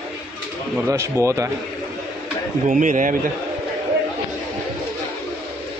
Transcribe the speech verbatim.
Rush बहुत है, घूम ही रहे हैं अभी तक।